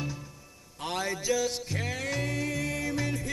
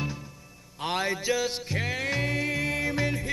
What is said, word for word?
I just came in here.